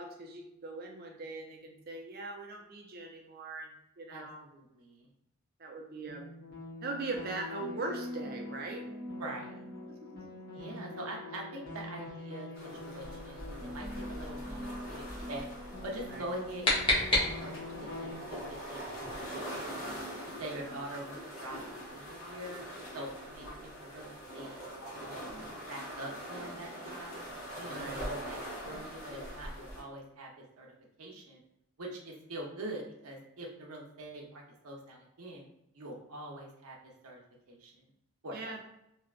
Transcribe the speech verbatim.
'Cause you could go in one day and they could say, "Yeah, we don't need you anymore," and, you know, that would be a that would be a bad a worse day, right? Yeah, so I I think the idea that you mentioned, it might be a little unrealistic, but just go ahead and take the time to take it there to say your daughter was dropped here, so maybe you can really see and back up during that time. You know, you go back to school, but if not, you'll always have this certification, which is still good because if the real estate market slows down again, you'll always have this certification for that. Yeah.